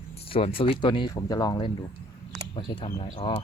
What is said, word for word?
ส่วนสวิตช์ตัวนี้ผมจะลองเล่นดูว่าใช้ทำอะไรอ๋อ